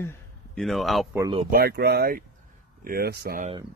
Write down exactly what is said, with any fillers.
You know, out for a little bike ride. Yes, I'm